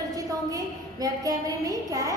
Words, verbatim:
कहूँगी वेब कैमरे में क्या है